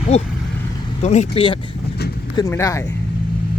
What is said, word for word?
อู้ตรงนี้เปียกขึ้นไม่ได้